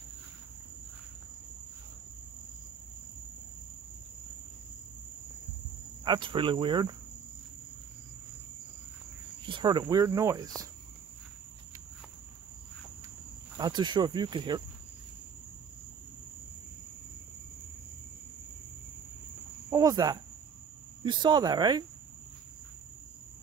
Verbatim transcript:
That's really weird. Just heard a weird noise. Not too sure if you could hear it. What was that? You saw that, right?